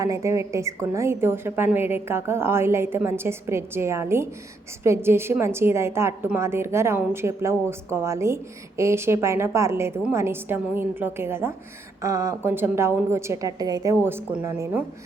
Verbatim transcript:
Pan అయితే పెట్టేసుకున్నా. ఈ dosa pan వేడెక్కాక ఆయిల్ అయితే మంచిగా స్ప్రెడ్ చేయాలి. స్ప్రెడ్ చేసి మంచిగా ఇదైతే అట్టు మాదిరిగా రౌండ్ షేప్లో పోసుకోవాలి. ఏ షేప్ అయినా పర్లేదు, మన ఇష్టము, ఇంట్లోకే కదా. కొంచెం రౌండ్గా వచ్చేటట్టుగా అయితే పోసుకున్నా నేను.